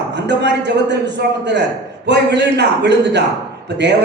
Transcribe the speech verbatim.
அந்த மாதிரி ஜெபத்தில் விசுவாசத்தில் போய் விழுன்னா விழுந்துட்டான். இப்போ தேவ